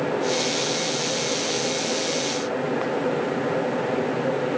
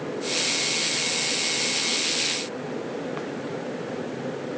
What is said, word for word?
(no speech)